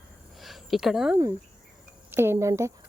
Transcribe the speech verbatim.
ఇక్కడ ఏంటంటే